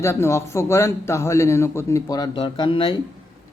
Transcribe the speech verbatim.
যদি আপনি ওয়াকফ করেন তাহলে ন্যূনপত্নী পড়ার দরকার নাই।